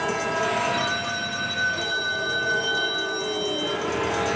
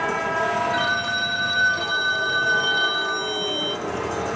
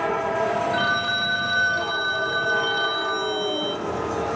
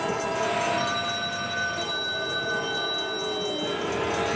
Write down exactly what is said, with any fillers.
(no speech)